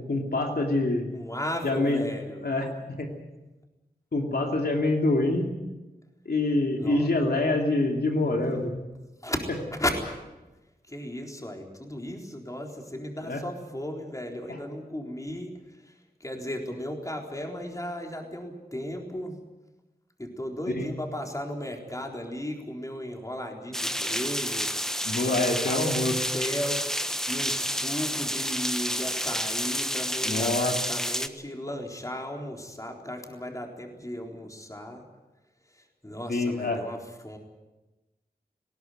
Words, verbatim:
com pasta de, um ave, de amendoim. É, com pasta de amendoim e, e geleia de, de morango. Que isso aí? Tudo isso? Nossa, você me dá é? só fome, velho. Eu ainda não comi. Quer dizer, tomei um café, mas já, já tem um tempo que tô doidinho para passar no mercado ali, comer um enroladinho de queijo. Boa, é tão bom. E um suco de, de açaí para mim, praticamente lanchar, almoçar, porque acho que não vai dar tempo de almoçar. Nossa, Sim, vai é. ter uma fome.